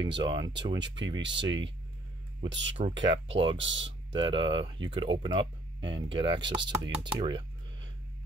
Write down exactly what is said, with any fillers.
on two inch P V C with screw cap plugs that uh, you could open up and get access to the interior.